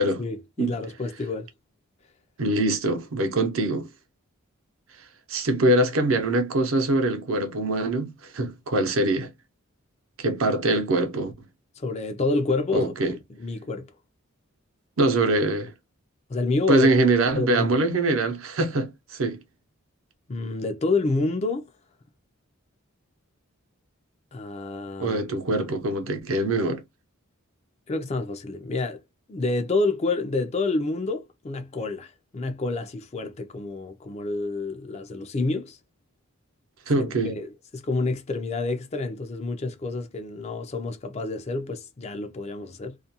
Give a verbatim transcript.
Claro. Sí, y la respuesta igual. Listo, voy contigo. Si pudieras cambiar una cosa sobre el cuerpo humano, ¿cuál sería? ¿Qué parte del cuerpo? ¿Sobre todo el cuerpo o ¿O sobre qué? mi cuerpo? No, sobre, O sea, el mío pues o en de general, todo el mundo. veámoslo en general. Sí, Mm, de todo el mundo. o ah, de tu cuerpo, como te quede mejor. Creo que está más fácil. Mira, de todo el cuer- de todo el mundo, una cola. Una cola así fuerte como, como el- las de los simios. Ok, Siento que es como una extremidad extra, entonces muchas cosas que no somos capaces de hacer, pues ya lo podríamos hacer.